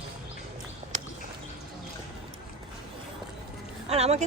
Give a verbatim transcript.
আর আমাকে